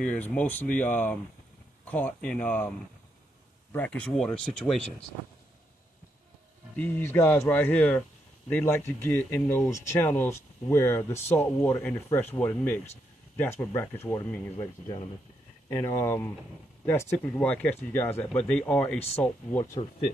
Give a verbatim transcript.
here is mostly um, caught in um, brackish water situations. These guys right here, they like to get in those channels where the salt water and the fresh water mix. That's what brackish water means, ladies and gentlemen. And um, that's typically where I catch these guys at, but they are a salt water fish.